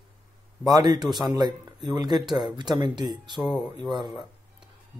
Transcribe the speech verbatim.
body to sunlight, you will get uh, vitamin D. So your